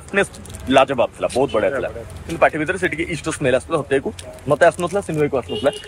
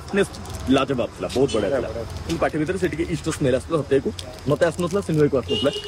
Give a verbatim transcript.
ଲାଜବାବ ଥିଲା, ବହୁତ ବଢିଆ ଥିଲା। କିନ୍ତୁ ପାଟି ଭିତରେ ସେ ଟିକେ ଇଷ୍ଟ ସ୍ମେଲ ଆସୁଥିଲା ସତ୍ୟକୁ, ମତେ ଆସୁନଥିଲା, ସିନୁକୁ ଆସୁନଥିଲା।